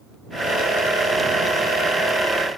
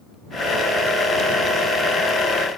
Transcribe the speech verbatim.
(no speech)